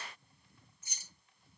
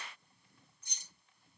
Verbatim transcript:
(no speech)